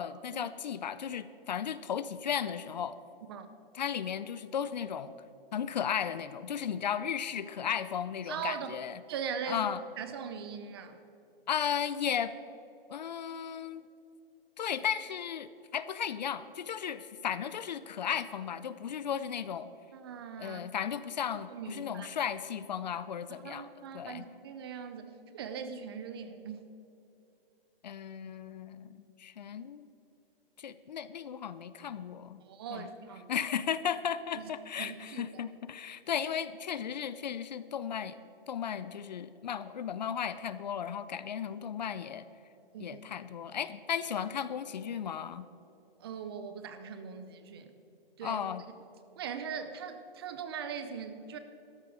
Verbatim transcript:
呃，那叫季吧，就是反正就头几卷的时候，嗯，它里面就是都是那种很可爱的那种，就是你知道日式可爱风那种感觉，有点类似《少女樱》啊。啊，也，嗯，对，但是还不太一样，就就是反正就是可爱风吧，就不是说是那种。呃，反正就不像不是那种帅气风啊，或者怎么样的，对，那个样子，就有点类似《全日令》。嗯，全这那那个我好像没看过。哦，对，因为确实是确实是动漫动漫就是漫日本漫画也太多了，然后改编成动漫也也太多了。哎，那你喜欢看宫崎骏吗？呃，我我不咋看宫崎骏。对，哦，我感觉他的他他的动漫类型就是